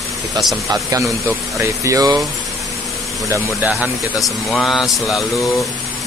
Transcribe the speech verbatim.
kita sempatkan untuk review. Mudah-mudahan kita semua selalu